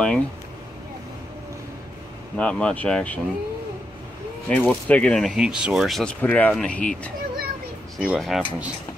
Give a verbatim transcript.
Not much action. Maybe we'll stick it in a heat source. Let's put it out in the heat. See what happens.